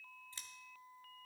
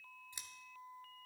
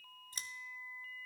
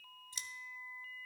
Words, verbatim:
(no speech)